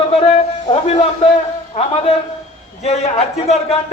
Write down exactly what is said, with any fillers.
করে অবিলম্বে আমাদের যে আর্জিকর কাণ্ডে